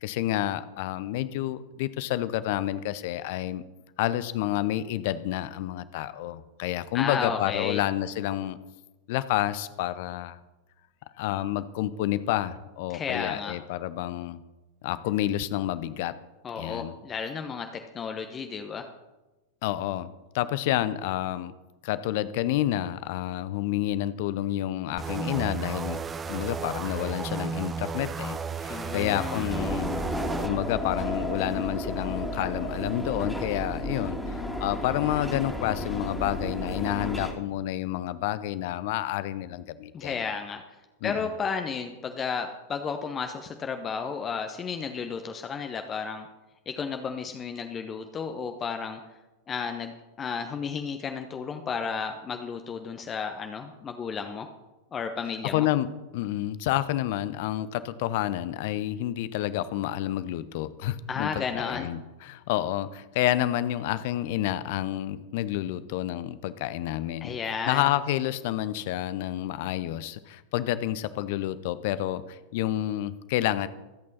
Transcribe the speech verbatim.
Kasi nga, ah, medyo dito sa lugar namin kasi ay halos mga may edad na ang mga tao. Kaya kumbaga Ah, para wala okey. na silang lakas para, ah, magkumpuni pa o Kaya kaya, nga. eh, para bang, ah, kumilos ng mabigat, Oo, 'yan. lalo na mga technology, 'di ba? Oo, tapos 'yan, um, katulad kanina, ah, humingi ng tulong yung aking ina dahil kumbaga parang nawalan siya ng internet, eh. Kaya kung kumbaga parang wala naman silang kaalam-alam doon kaya iyon, ah, parang mga gano'ng klaseng mga bagay na hinahanda ko muna yung mga bagay na maaari nilang gamitin. Kaya nga. Pero Mm. paano 'yun 'pag, ah, bago ka pumasok sa trabaho, ah, sino yung nagluluto sa kanila? Parang ikaw na ba mismo yung nagluluto o parang, ah, nag ah, humihingi ka ng tulong para magluto dun sa ano, magulang mo or pamilya Ako mo? nam mm, sa akin naman ang katotohanan ay hindi talaga ako maalam magluto ng Ah, gano'n. pagkain. Oo, kaya naman yung aking ina ang nagluluto ng pagkain namin. Ayan, Nakakakilos naman siya ng maayos pagdating sa pagluluto pero yung kailangan